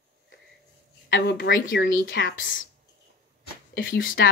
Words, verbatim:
I will break your kneecaps if you stab